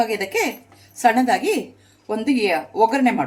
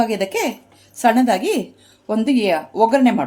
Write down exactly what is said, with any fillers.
ಇದಕ್ಕೆ ಸಣ್ಣದಾಗಿ ಒಂದು ಒಗ್ಗರಣೆ ಮಾಡಿ